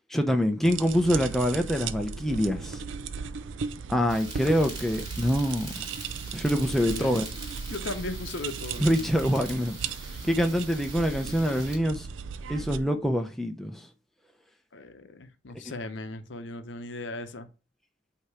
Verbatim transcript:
Yo también. ¿Quién compuso la cabalgata de las Valquirias? Ay, creo que... No. Yo le puse Beethoven. Yo también puse Beethoven. Richard Wagner. ¿Qué cantante dedicó una canción a los niños esos locos bajitos? Eh, no sé, men. Esto yo no tengo ni idea de esa.